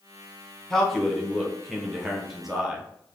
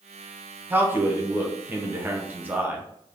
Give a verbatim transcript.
Calculating look came into Harrington's eye.